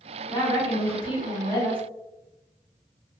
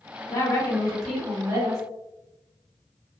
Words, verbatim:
Yeah, I reckon we could keep one with us.